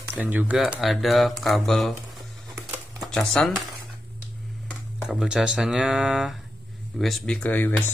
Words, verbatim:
dan juga ada kabel casan. Kabel casannya U S B ke U S